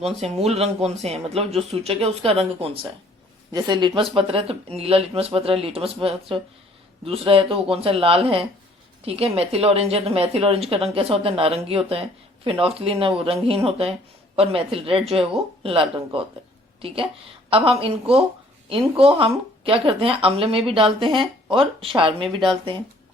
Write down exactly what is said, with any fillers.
कौन से मूल रंग कौन से हैं, मतलब जो सूचक है उसका रंग कौन सा है। जैसे लिटमस पत्र है तो नीला लिटमस पत्र है, लिटमस पत्र दूसरा है तो वो कौन सा लाल है, ठीक है। मैथिल ऑरेंज है तो मैथिल ऑरेंज का रंग कैसा होता है, नारंगी होता है। फिनोल्फ्थलीन है वो रंगहीन होता है, और मैथिल रेड जो है वो लाल रंग का होता है, ठीक है। अब हम इनको इनको हम क्या करते हैं, अम्ल में भी डालते हैं और क्षार में भी डालते हैं।